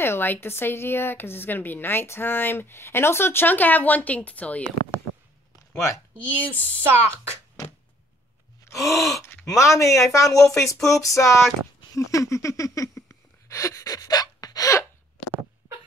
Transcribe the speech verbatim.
I like this idea because it's gonna be nighttime. And also, Chunk, I have one thing to tell you. What? You suck. Mommy, I found Wolfie's poop sock.